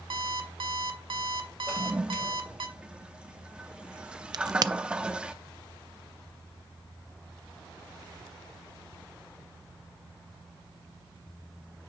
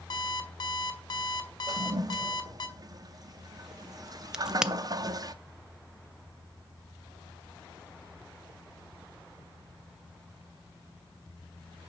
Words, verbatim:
(no speech)